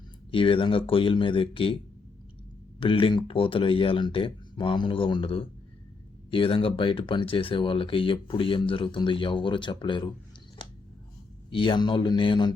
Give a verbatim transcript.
ఈ విధంగా కొయ్యల మీద ఎక్కి బిల్డింగ్ పూతలు వేయాలంటే మామూలుగా ఉండదు. ఈ విధంగా బయట పని చేసే వాళ్ళకి ఎప్పుడు ఏం జరుగుతుందో ఎవరు చెప్పలేరు. ఈ అన్నోళ్ళు నేను